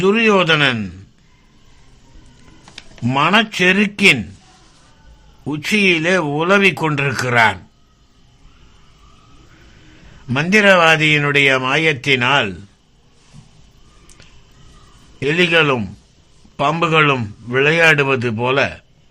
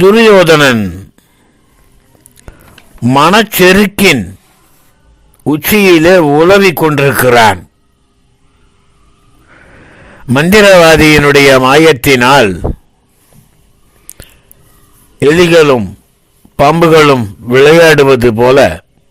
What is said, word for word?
ദുര്യോധനൻ மனச்செருக்கின் உச்சியிலே உலவி கொண்டிருக்கிறான். மந்திரவாதியினுடைய மாயத்தினால் எலிகளும் பாம்புகளும் விளையாடுவது போல